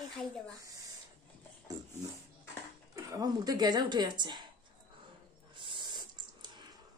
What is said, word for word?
খাই দেবা আমার মুখে গেজা উঠে যাচ্ছে